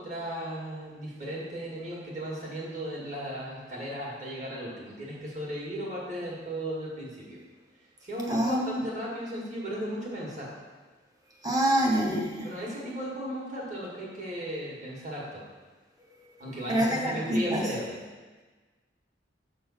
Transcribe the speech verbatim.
Otras diferentes enemigos que te van saliendo de la escalera hasta llegar al último. Tienes que sobrevivir o parte del juego desde el principio. Sí, es un juego ah. bastante rápido y sencillo, pero es de mucho pensar. Ah, ya, ya. Pero ese tipo de juegos me gusta harto, lo que hay que pensar harto. Aunque vaya a ser el cerebro.